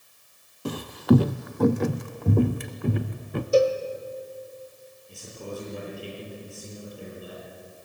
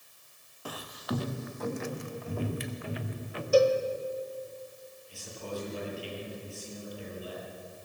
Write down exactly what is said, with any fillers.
I suppose you let it take into the scene with their lead.